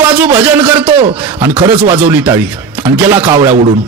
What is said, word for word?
वाजू भजन करतो, आणि खरंच वाजवली टाळी आणि गेला कावळ्या उडून.